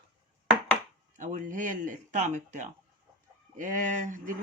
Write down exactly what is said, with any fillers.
او اللي هي الطعم بتاعه. آه